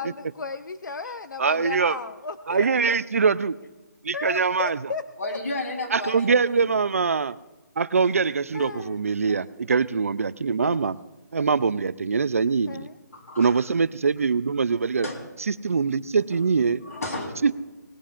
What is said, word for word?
Ayo, ayo ni chiro tu. Nikanyamaza. Akaongea yule mama. Akaongea nikashindwa kuvumilia. Ikawa tunamwambia lakini mama, haya mambo mliyatengeneza nyinyi. Unavyosema eti sasa hivi huduma zimebadilika, system mliseti nyinyi.